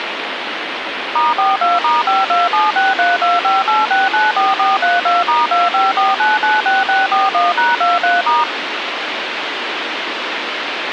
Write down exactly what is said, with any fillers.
(no speech)